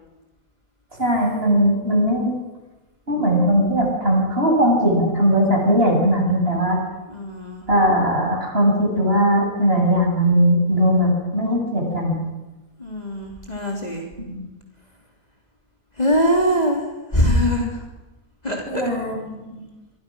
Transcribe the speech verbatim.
ใช่มันมันไม่ไม่เหมือนคนที่แบบทำเขาก็คงเก่งอะทำบริษัทก็ใหญ่ขนาดนั้นแต่ว่าอืมเอ่อความคิดหรือว่าหลายๆอย่างมันดูแบบไม่ให้เกียรติกันอืมนั่นน่ะสิเฮ้อ ใช่